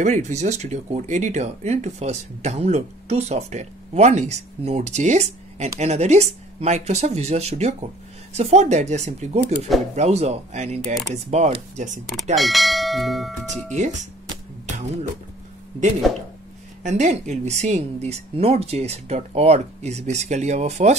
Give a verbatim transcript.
favorite Visual Studio Code editor, you need to first download two software. One is Node.js and another is Microsoft Visual Studio Code. So for that, just simply go to your favorite browser and in the address bar, just simply type Node.js download, then enter. And then you'll be seeing this Node.js dot org is basically our first